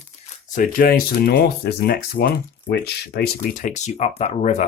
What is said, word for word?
So Journeys to the North is the next one, which basically takes you up that river.